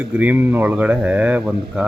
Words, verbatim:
green ಒಳಗಡೆ ಒಂದು car